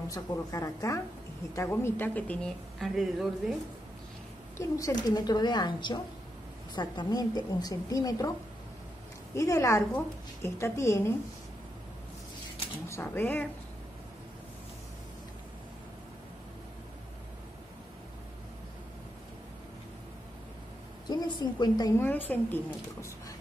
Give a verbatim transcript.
Vamos a colocar acá esta gomita que tiene alrededor de, tiene un centímetro de ancho, exactamente un centímetro, y de largo esta tiene, vamos a ver, tiene cincuenta y nueve centímetros.